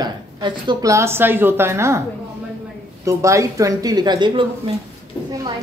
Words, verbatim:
H तो class size होता है ना, तो बाई ट्वेंटी लिखा है, देख लो बुक में।